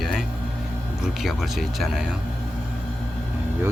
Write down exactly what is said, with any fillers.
물기가 벌써 있잖아요.